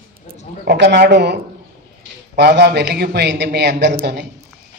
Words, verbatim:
ఒకనాడు బాగా వెలిగిపోయింది మీ అందరితోని.